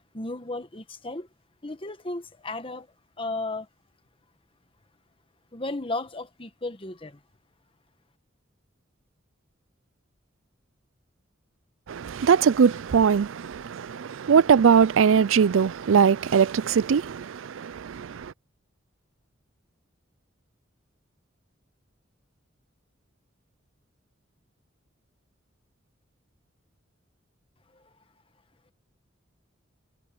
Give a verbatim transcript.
new one each time. Little things add up uh, when lots of people do them. That's a good point. What about energy though, like electricity?